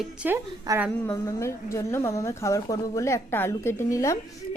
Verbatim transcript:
দেখছে। আর আমি মামামের জন্য মামামের খাবার করবো বলে একটা আলু কেটে নিলাম।